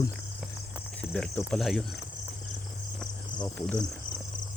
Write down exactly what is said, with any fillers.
Si Berto pala yun. Nakaupo doon.